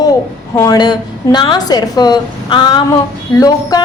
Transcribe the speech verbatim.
ਹੁਣ ਨਾ ਸਿਰਫ ਆਮ ਲੋਕਾਂ